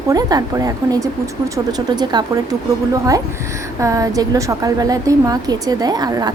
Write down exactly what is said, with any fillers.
করে তারপরে এখন এই যে পুচকুর ছোট ছোট যে কাপড়ের টুকরোগুলো হয় যেগুলো সকালবেলাতেই মা কেচে দেয় আর